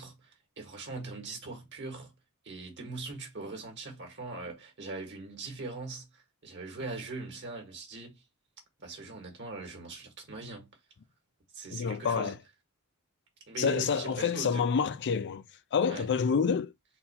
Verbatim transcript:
Et franchement, en termes d'histoire pure et d'émotion que tu peux ressentir, franchement, euh, j'avais vu une différence. J'avais joué à ce jeu, je me souviens, je me suis dit, bah, ce jeu, honnêtement, euh, je vais m'en souvenir toute ma vie, hein. C'est c'est Non, quelque chose. pareil. Ça, Mais ça, j'ai en pas fait, joué aux ça m'a deux. marqué, moi. Ah ouais, t'as Ouais. pas joué aux deux?